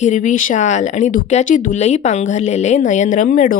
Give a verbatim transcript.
हिरवी शाल आणि धुक्याची दुलई पांघरलेले नयनरम्य डोंगर.